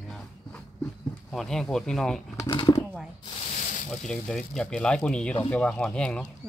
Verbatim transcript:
ห่อนแห้งโพดพี่น้องไม่ไหวว่าจะอยากไปไล่กูหนีอยู่ดอกแต่ว่าห่อนแห้งเนาะ